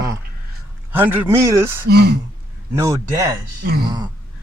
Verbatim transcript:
one hundred meters, mm. no dash. Mm.